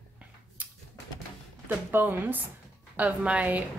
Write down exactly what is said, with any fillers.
the bones of my